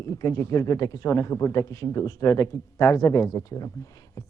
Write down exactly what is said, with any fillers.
İlk önce Gırgır'daki, sonra Hıbır'daki, şimdi Ustura'daki tarza benzetiyorum.